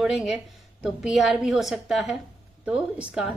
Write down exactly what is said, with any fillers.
जोड़ेंगे तो P R भी हो सकता है। तो इसका